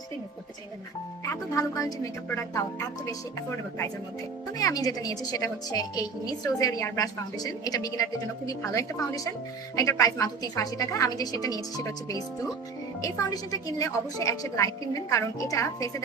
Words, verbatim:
Miss করতে চাইবেন না। এত ভালো কোয়ালিটির মেকআপ প্রোডাক্ট তাও এত বেশি অ্যাফোর্ডেবল প্রাইসের মধ্যে। তবে আমি যেটা নিয়েছি সেটা হচ্ছে এই মিস রোজের ইয়ার ব্রাশ ফাউন্ডেশন। এটা বিগিনারদের জন্য খুবই ভালো একটা ফাউন্ডেশন। এটার প্রাইস মাত্র তিনশো আশি টাকা। আমি যে সেটা নিয়েছি সেটা হচ্ছে বেস টু। এই ফাউন্ডেশনটা কিনলে অবশ্যই এক শেড লাইট কিনবেন, কারণ এটা ফেসে